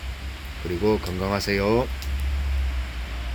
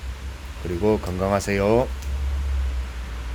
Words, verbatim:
그리고 건강하세요.